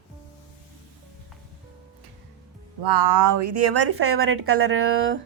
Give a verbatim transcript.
Wow! ఇది ఎవరి favourite colour?